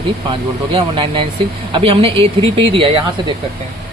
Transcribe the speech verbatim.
पाँच वोल्ट हो गया नाइन नाइन सिक्स। अभी हमने ए थ्री पे ही दिया, यहाँ से देख सकते हैं।